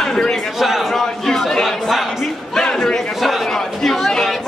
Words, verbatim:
Thundering and rolling on, you can't find me. Thundering and rolling on, you can't